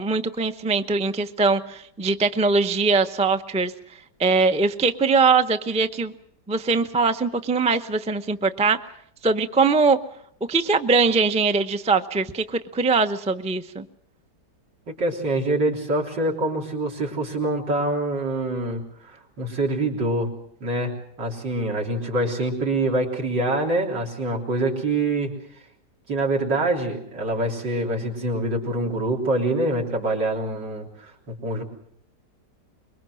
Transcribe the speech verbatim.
muito conhecimento em questão de tecnologia, softwares. É, eu fiquei curiosa, eu queria que você me falasse um pouquinho mais, se você não se importar, sobre como, o que que abrange a engenharia de software. Fiquei cu- curiosa sobre isso. É que assim, a engenharia de software é como se você fosse montar um, um servidor, né? Assim, a gente vai sempre vai criar, né? Assim, uma coisa que, que na verdade ela vai ser, vai ser desenvolvida por um grupo ali, né? Vai trabalhar num, num, num conjunto